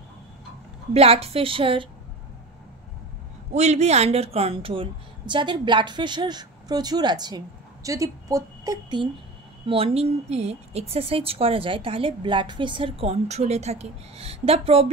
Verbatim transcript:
Blood pressure will be under control. যাদের blood pressure প্রচুর আছে, যদি প্রত্যেক দিন মর্নিংয়ে এক্সারসাইজ করা যায় তাহলে ব্লাড প্রেশার কন্ট্রোলে থাকে। The problem